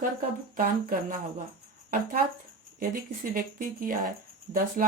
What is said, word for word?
कर का भुगतान करना होगा। अर्थात यदि किसी व्यक्ति की आय दस लाख